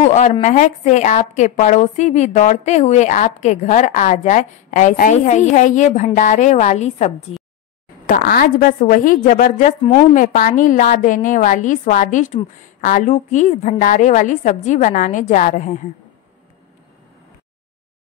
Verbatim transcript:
और महक से आपके पड़ोसी भी दौड़ते हुए आपके घर आ जाए, ऐसी है, है ये भंडारे वाली सब्जी। तो आज बस वही जबरदस्त मुंह में पानी ला देने वाली स्वादिष्ट आलू की भंडारे वाली सब्जी बनाने जा रहे हैं।